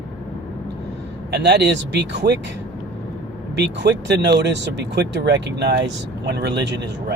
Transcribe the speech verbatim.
And that is be quick, be quick to notice or be quick to recognize when religion is right.